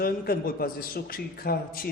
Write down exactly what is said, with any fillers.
真更贵，把这熟悉卡起。